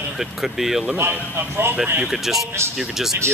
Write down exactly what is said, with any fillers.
that could be eliminated, that you could just you could just give.